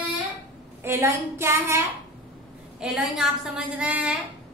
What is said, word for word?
Allowing क्या है? Allowing आप समझ रहे हैं